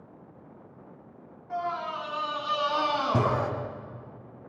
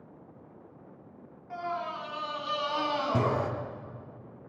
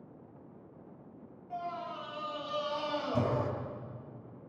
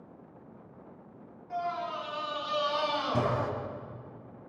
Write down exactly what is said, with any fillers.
(no speech)